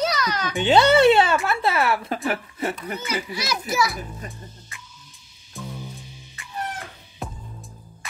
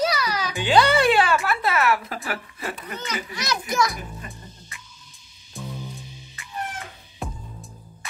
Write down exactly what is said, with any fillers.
Iya, iya, mantap.